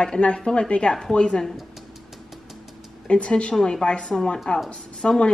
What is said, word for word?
And I feel like they got poisoned intentionally by someone else. Someone